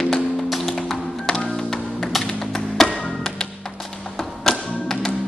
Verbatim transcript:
(no speech)